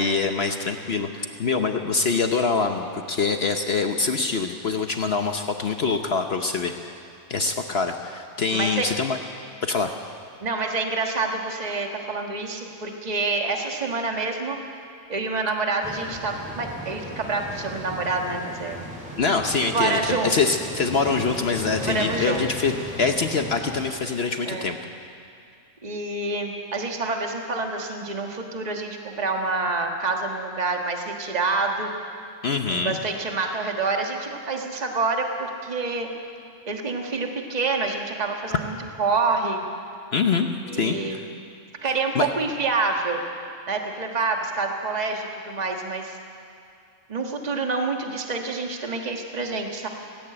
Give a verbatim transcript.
é mais tranquilo. Meu, mas você ia adorar lá, meu, porque é, é o seu estilo. Depois eu vou te mandar umas fotos muito loucas lá pra você ver. É a sua cara. Mas Tem. Você tem é, uma. Pode falar. não, mas é engraçado você estar falando isso, porque essa semana mesmo, eu e o meu namorado, a gente tá. Mas ele fica bravo que chama de namorado, né? Mas é. Não, sim, eu Mora entendo. Vocês, juntos. vocês moram juntos, mas né, tem, Moramos a gente juntos. fez. É assim que aqui também foi assim durante muito tempo. E a gente tava mesmo falando assim de num futuro a gente comprar uma casa num lugar mais retirado, com Uhum. bastante mata ao redor. A gente não faz isso agora porque ele tem um filho pequeno, a gente acaba fazendo muito corre Uhum. Sim. e ficaria um Mas. pouco inviável, né? Tem que levar, buscar do colégio e tudo mais, mas num futuro não muito distante a gente também quer isso pra gente, sabe?